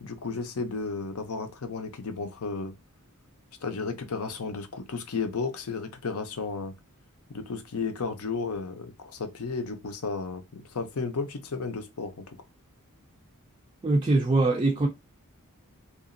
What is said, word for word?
Du coup, j'essaie de d'avoir un très bon équilibre entre, euh, c'est-à-dire récupération de ce cou- tout ce qui est boxe et récupération euh, de tout ce qui est cardio, euh, course à pied. Et du coup, ça, ça me fait une bonne petite semaine de sport, en tout cas. Ok, je vois. Et quand